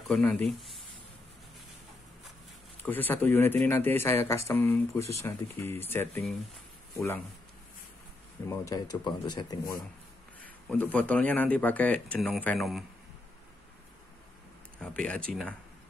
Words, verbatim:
nanti. Khusus satu unit ini nanti saya custom khusus nanti di setting ulang. Ini mau saya coba untuk setting ulang. Untuk botolnya nanti pakai Jenong Venom H P A Cina.